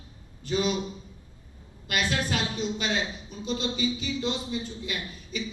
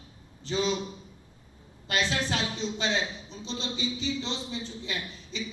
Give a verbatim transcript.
जो पैंसठ साल के ऊपर है उनको तो तीन तीन डोज मिल चुके हैं।